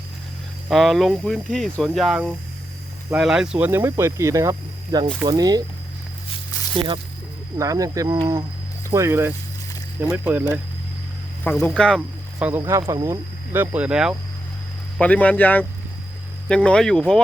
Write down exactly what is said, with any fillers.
ลงพื้นที่สวนยางหลายๆสวนยังไม่เปิดกรีดนะครับอย่างสวนนี้นี่ครับน้ำยังเต็มถ้วยอยู่เลยยังไม่เปิดเลยฝั่งตรงข้ามฝั่งตรงข้ามฝั่งนู้นเริ่มเปิดแล้วปริมาณยางยังน้อยอยู่เพราะว่า